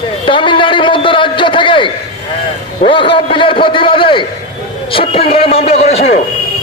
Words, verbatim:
তামিলনাড়ুর মধ্য রাজ্য থেকে ওয়াকফ বিলের প্রতিবাদে সুপ্রিম কোর্টে মামলা করেছিল।